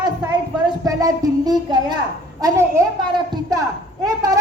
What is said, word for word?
સાઠ વર્ષ પહેલા દિલ્હી ગયા અને એ મારા પિતા એ મારા